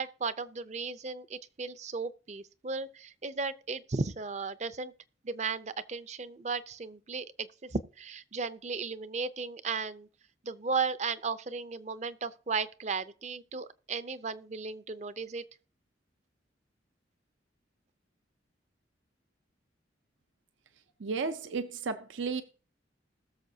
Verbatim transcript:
That part of the reason it feels so peaceful is that it uh, doesn't demand the attention but simply exists, gently illuminating and the world and offering a moment of quiet clarity to anyone willing to notice it. Yes, it's subtly